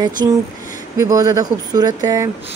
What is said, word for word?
Matching भी बहुत ज़्यादा खूबसूरत है।